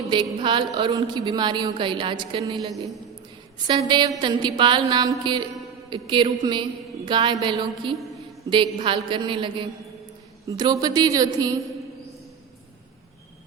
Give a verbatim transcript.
देखभाल और उनकी बीमारियों का इलाज करने लगे। सहदेव तंतिपाल नाम के के रूप में गाय बैलों की देखभाल करने लगे। द्रौपदी जो थी